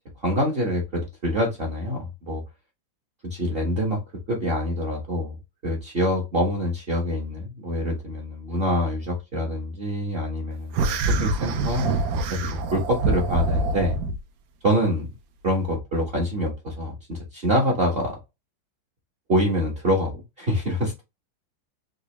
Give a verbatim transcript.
관광지를 그래도 들렸잖아요. 뭐 굳이 랜드마크급이 아니더라도 그 지역 머무는 지역에 있는 뭐 예를 들면은 문화 유적지라든지 아니면은 뭐 쇼핑센터 이렇게 볼 것들을 봐야 되는데 저는 그런 거 별로 관심이 없어서 진짜 지나가다가 보이면은 들어가고 이런 스타일.